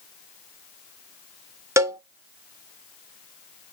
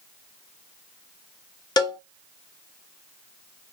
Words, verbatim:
(no speech)